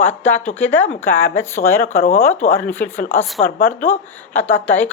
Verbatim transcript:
قطعته كده مكعبات صغيرة كروهات، وقرن فلفل اصفر برضو هتقطعيه